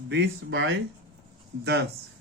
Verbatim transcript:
बीस बाई दस।